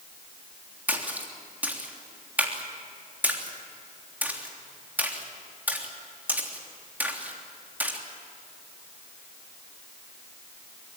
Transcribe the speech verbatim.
(no speech)